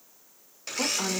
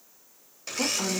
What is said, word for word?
on